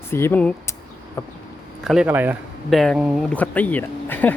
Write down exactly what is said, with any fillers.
สีมันแบบเขาเรียกอะไรนะแดงดูคาตี้อ่ะ